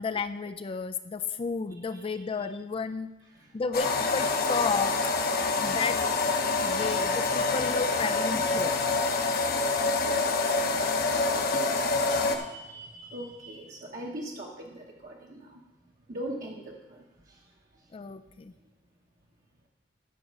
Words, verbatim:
the languages, the food, the weather, even the way people talk, that way the people love traveling here. Okay, so I'll be stopping the recording now. Don't end the call. Okay.